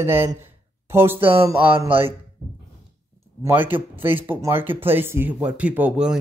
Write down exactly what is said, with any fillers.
and then post them on like market Facebook Marketplace, see what people are willing